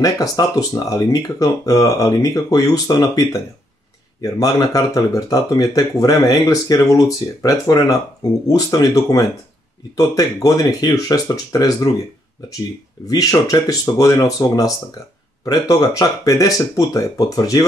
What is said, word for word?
neka statusna, ali nikako, ali nikako i ustavna pitanja. Jer Magna Carta Libertatum je tek u vreme Engleske revolucije pretvorena u ustavni dokument. I to tek godine hiljadu šessto četrdeset druge. Znači, više od četiristo godina od svog nastanka. Pre toga čak pedeset puta je potvrđivana